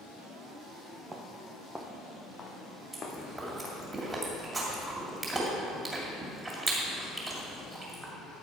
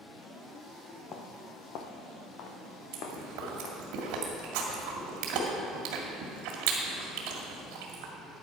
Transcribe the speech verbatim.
(no speech)